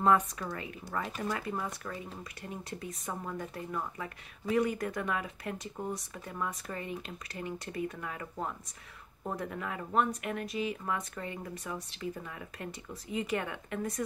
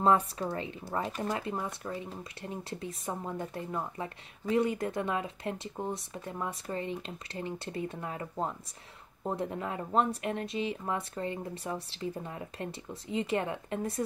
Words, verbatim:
masquerading, right? They might be masquerading and pretending to be someone that they're not. Like, really they're the Knight of Pentacles, but they're masquerading and pretending to be the Knight of Wands. Or they're the Knight of Wands energy, masquerading themselves to be the Knight of Pentacles. You get it. And this is